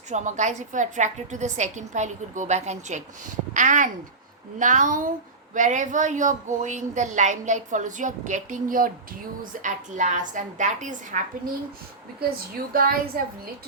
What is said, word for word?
trauma. Guys, if you're attracted to the second pile, you could go back and check. And now, wherever you're going, the limelight follows. You're getting your dues at last, and that is happening because you guys have literally